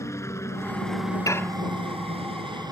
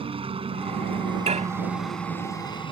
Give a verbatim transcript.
(no speech)